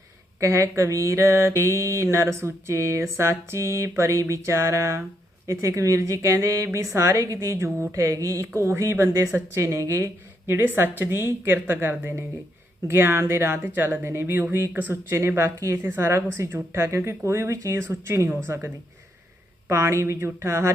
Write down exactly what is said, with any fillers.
ਕਹਿ ਕਬੀਰ ਤੇਈ ਨਰ ਸੂਚੇ ਸਾਚੀ ਪਰੀ ਵਿਚਾਰਾ। ਇੱਥੇ ਕਬੀਰ ਜੀ ਕਹਿੰਦੇ ਵੀ ਸਾਰੇ ਕਿਤੇ ਝੂਠ ਹੈਗੀ, ਇੱਕ ਉਹੀ ਬੰਦੇ ਸੱਚੇ ਨੇਗੇ ਜਿਹੜੇ ਸੱਚ ਦੀ ਕਿਰਤ ਕਰਦੇ ਨੇਗੇ, ਗਿਆਨ ਦੇ ਰਾਹ 'ਤੇ ਚੱਲਦੇ ਨੇ, ਵੀ ਉਹੀ ਇੱਕ ਸੁੱਚੇ ਨੇ। ਬਾਕੀ ਇੱਥੇ ਸਾਰਾ ਕੁਛ ਝੂਠਾ, ਕਿਉਂਕਿ ਕੋਈ ਵੀ ਚੀਜ਼ ਸੁੱਚੀ ਨਹੀਂ ਹੋ ਸਕਦੀ। ਪਾਣੀ ਵੀ ਝੂਠਾ, ਹਰ